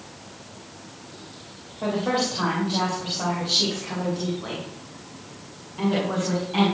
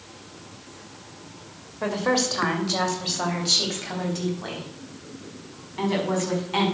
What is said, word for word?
For the first time, Jasper saw her cheeks color deeply, and it was with envy